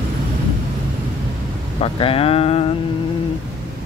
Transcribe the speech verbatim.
pakaian